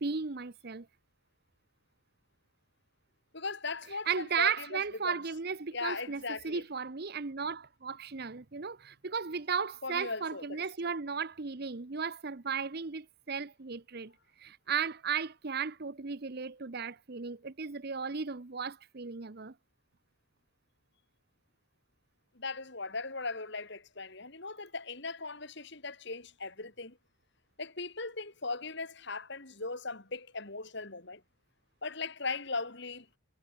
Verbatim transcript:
being myself. Because that's what And that's forgiveness when becomes. forgiveness Yeah, becomes necessary exactly. for me and not optional, you know, because without For me self also, that is forgiveness, you true. are not healing, you are surviving with self hatred. And I can totally relate to that feeling. It is really the worst feeling ever. That is what that is what I would like to explain to you. And you know that the inner conversation that changed everything. Like people think forgiveness happens though some big emotional moment, but like crying loudly,